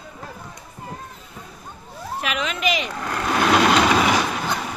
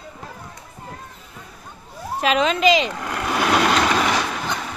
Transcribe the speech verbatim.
Charonde.